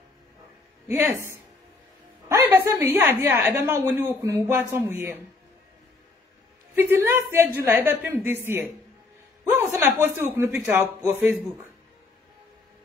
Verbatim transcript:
Yes. I be say me ya dia e be ma woni okunu mu bu atom yem. Fifty last year July e be pim this year. When was my posting okunu picture on Facebook?